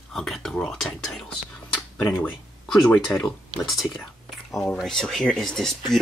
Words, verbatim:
I'll get the Raw tag titles. But anyway, Cruiserweight title, let's take it out. Alright, so here is this beautiful